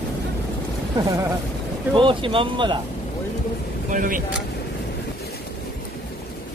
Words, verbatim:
帽子まんまだ。前髪。